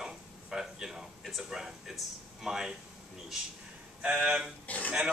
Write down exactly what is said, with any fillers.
but you know, it's a brand. It's my niche. Um, and